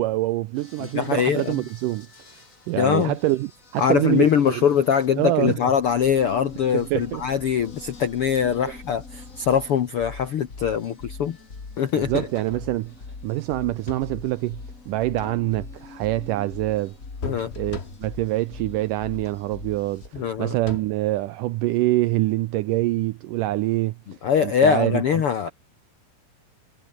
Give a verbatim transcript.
وفلوسه ما ده فيش حفلات حقيقة. ام كلثوم. يعني اه حتى ال... حتى عارف الميم اللي الميم بيجي. المشهور بتاع جدك اللي اه اتعرض عليه أرض في المعادي بستة جنيه راح صرفهم في حفلة أم كلثوم. بالظبط. يعني مثلا ما تسمع ما تسمع مثلا بتقول لك ايه، بعيد عنك حياتي عذاب، اه إيه ما تبعدش بعيد عني يا نهار ابيض. اه مثلا آه، حب ايه اللي انت جاي تقول عليه، أي انت هي عارف. أغانيها